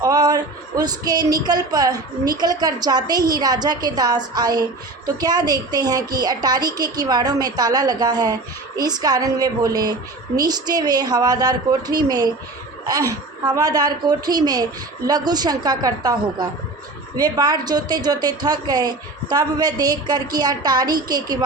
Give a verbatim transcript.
और उसके निकल पर निकल कर जाते ही राजा के दास आए तो क्या देखते हैं कि अटारी के किवाड़ों में ताला लगा है। इस कारण वे बोले, नीचे वे हवादार कोठरी में हवादार कोठरी में लघु शंका करता होगा। वे बाट जोते जोते थक गए। तब वे देख कर कि अटारी के